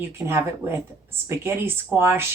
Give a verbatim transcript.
You can have it with spaghetti squash.